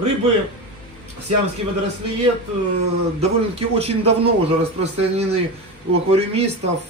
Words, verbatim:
Рыбы сиамский водорослиед довольно-таки очень давно уже распространены у аквариумистов.